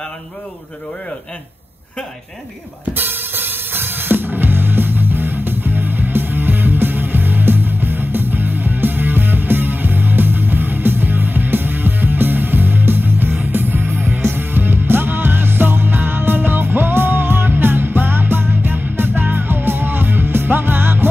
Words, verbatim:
Alan Bro tutorial and I sẽ đi bạn.